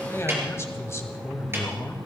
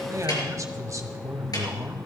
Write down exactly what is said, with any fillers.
Yeah, that's good support in the arm.